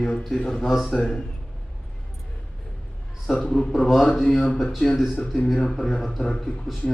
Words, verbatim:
ਉੱਤੇ ਅਰਦਾਸ ਹੈ ਸਤਿਗੁਰੂ ਪਰਿਵਾਰ ਜੀਆਂ ਬੱਚਿਆਂ ਦੇ ਸਿਰ ਤੇ ਮੇਰਾ ਭਰਿਆ ਹੱਥ ਰੱਖ ਕੇ ਖੁਸ਼ੀਆਂ